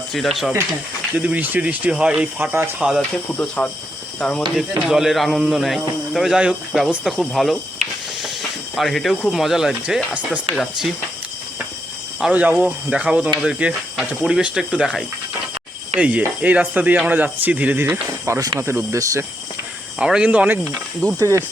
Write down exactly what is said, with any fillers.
যাত্রীরা সব যদি বৃষ্টি বৃষ্টি হয় এই ফাটা ছাদ আছে, ফুটো ছাদ, তার মধ্যে একটু জলের আনন্দ নেয়। তবে যাই হোক, ব্যবস্থা খুব ভালো, আর হেঁটেও খুব মজা লাগছে। আস্তে আস্তে যাচ্ছি, আরও যাব, দেখাবো তোমাদেরকে। আচ্ছা, পরিবেশটা একটু দেখাই। এই যে এই রাস্তা দিয়ে আমরা যাচ্ছি ধীরে ধীরে পারশনাথের উদ্দেশ্যে। আমরা কিন্তু অনেক দূর থেকে